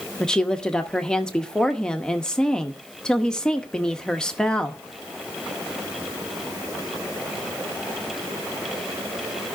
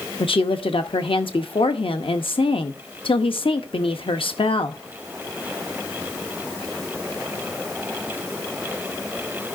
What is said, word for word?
But she lifted up her hands before him and sang, till he sank beneath her spell.